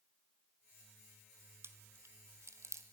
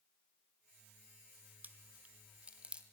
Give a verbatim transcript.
(no speech)